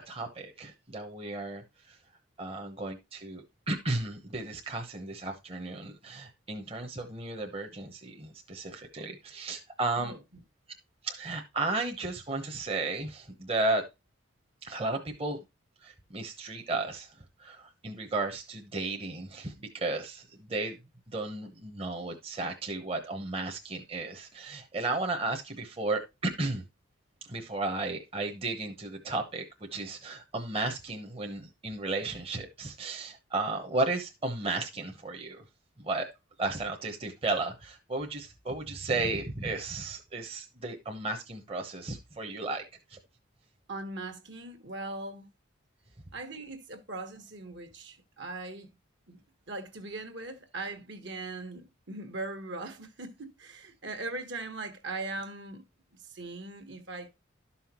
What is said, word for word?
topic that we are uh, going to be discussing this afternoon in terms of neurodivergency specifically. Um, I just want to say that a lot of people mistreat us in regards to dating because they don't know exactly what unmasking is. And I want to ask you before before I, I dig into the topic, which is unmasking when in relationships. Uh, what is unmasking for you? What as an autistic fella, what would you what would you say is is the unmasking process for you like? Unmasking, well, I think it's a process in which I, like, to begin with, I began very rough. E- Every time, like, I am seeing if I